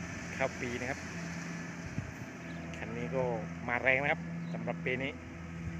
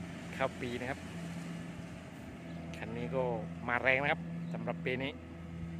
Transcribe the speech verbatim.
ข้าวปีนะครับคันนี้ก็มาแรงนะครับสำหรับปีนี้